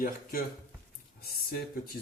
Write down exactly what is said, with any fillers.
dire que ces petits